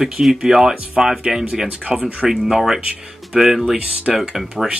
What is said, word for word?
For Q P R, it's five games against Coventry, Norwich, Burnley, Stoke and Bristol.